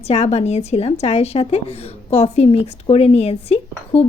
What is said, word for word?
চা বানিয়েছিলাম, চায়ের সাথে কফি মিক্সড করে নিয়েছি। খুব